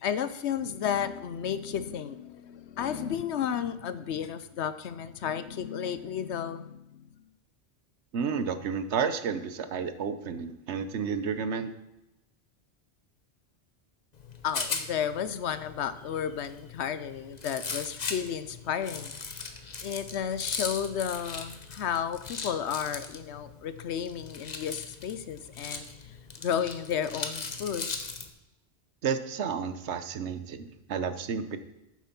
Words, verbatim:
I love films that make you think. I've been on a bit of documentary kick lately though. Hmm, documentaries can be so eye-opening. Anything you'd recommend? Oh, there was one about urban gardening that was really inspiring. It uh, showed uh, how people are, you know, reclaiming unused spaces and growing their own food. That sounds fascinating. I love seeing pic-